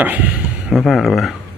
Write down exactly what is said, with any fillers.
Vad var det?